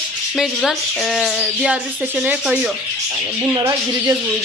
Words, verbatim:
mecburen e, diğer bir seçeneğe kayıyor. Yani bunlara gireceğiz bu